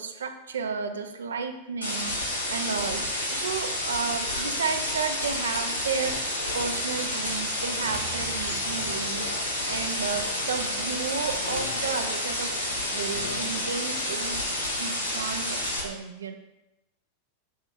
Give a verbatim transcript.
structure, this lightning, and all. So, uh, besides that, they have their personal rooms, they have their meeting rooms, and uh, the view of the Alexander's building is you can't explain. You